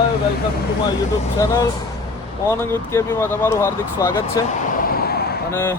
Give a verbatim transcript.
Welcome to my YouTube channel morning with કેબીમાં તમારું હાર્દિક સ્વાગત છે. અને